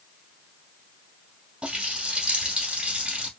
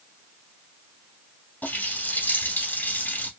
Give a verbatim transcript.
(no speech)